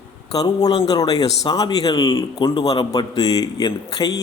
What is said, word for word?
கருவூலங்களுடைய சாவிகள் கொண்டு வரப்பட்டு என் கை